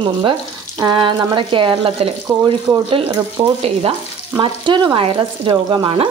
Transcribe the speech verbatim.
മുമ്പ് നമ്മുടെ കേരളത്തിൽ കോഴിക്കോട്ടിൽ റിപ്പോർട്ട് ചെയ്ത മറ്റൊരു വൈറസ് രോഗമാണ്